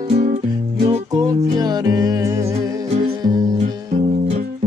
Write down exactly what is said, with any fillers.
yo confiaré.